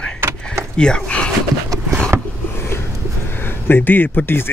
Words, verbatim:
Yeah. They did put these